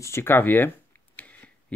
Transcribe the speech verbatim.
ciekawie.